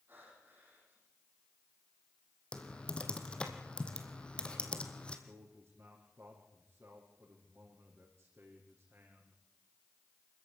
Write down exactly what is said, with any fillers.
George was not thought himself, but of Mona that stayed his hand.